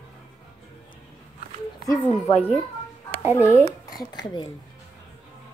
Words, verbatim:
Si vous le voyez, elle est très très belle.